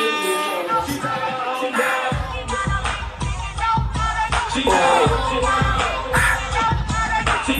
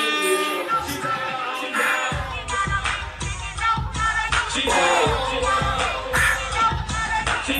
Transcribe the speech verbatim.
She